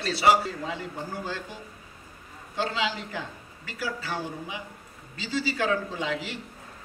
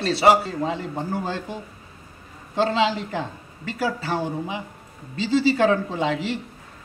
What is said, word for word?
उहाँले भन्नुभएको कर्णालीका विकट ठाउँहरूमा विद्युतीकरणको लागि